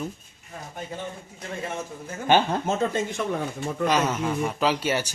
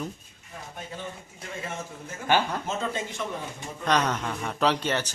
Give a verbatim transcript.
হ্যাঁ হ্যাঁ মোটর ট্যাঙ্কি সব লাগানো আছে, মোটর ট্যাঙ্কি আছে।